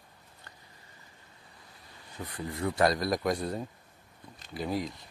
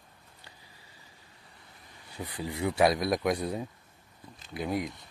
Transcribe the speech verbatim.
شوف الفيو بتاع الفيلا كويس ازاي، جميل.